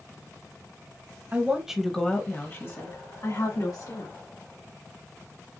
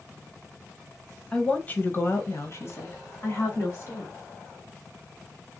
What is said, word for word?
"I want you to go out now," she said. "I have no stamp."